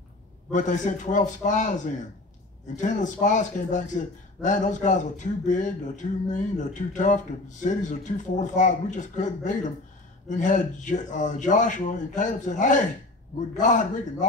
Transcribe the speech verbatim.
But they sent twelve spies in. And ten of the spies came back and said, man, those guys are too big, they're too mean, they're too tough, the cities are too fortified, we just couldn't beat them. Then had uh, Joshua and Caleb said, hey, with God we can knock